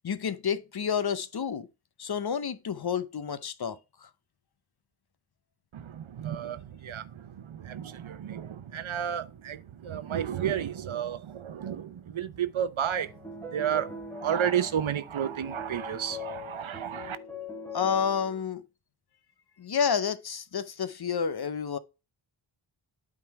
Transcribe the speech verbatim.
You can take pre orders too, so no need to hold too much stock. Uh, yeah, absolutely. And uh, ac- uh, my fear is, uh, will people buy? There are already so many clothing pages. Um, yeah, that's that's the fear everyone